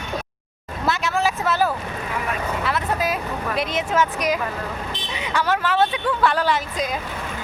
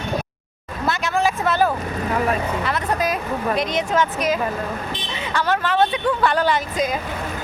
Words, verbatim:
মা কেমন লাগছে? ভালো আমাদের সাথে বেরিয়েছো আজকে? আমার মা বলছে খুব ভালো লাগছে।